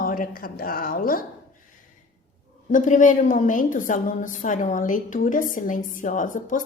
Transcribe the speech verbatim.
hora cada aula. No primeiro momento, os alunos farão a leitura silenciosa,